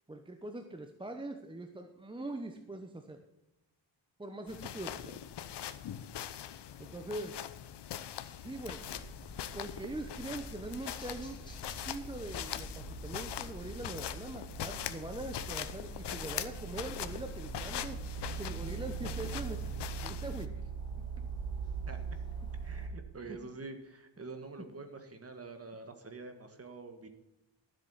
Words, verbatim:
Cualquier cosa que les pagues, ellos están muy dispuestos a hacer. Por más estúpido que sea. Entonces, sí, güey. Porque ellos creen que realmente hay un chingo de capacitamiento de gorila, lo van a matar, lo van a despedazar y se lo van a comer el gorila pensando que el gorila sí es eso, güey. Oye, eso sí, eso no me lo puedo imaginar, la verdad, la verdad sería demasiado